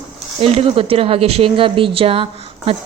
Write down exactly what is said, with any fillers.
ಎಲ್ರಿಗೂ ಗೊತ್ತಿರೋ ಹಾಗೆ ಶೇಂಗಾ ಬೀಜ ಮತ್ತು